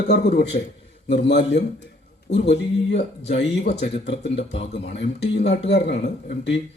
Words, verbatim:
ക്കാർക്ക് ഒരുപക്ഷെ നിർമാല്യം ഒരു വലിയ ജൈവ ചരിത്രത്തിൻ്റെ ഭാഗമാണ്. M T നാട്ടുകാരനാണ്. M T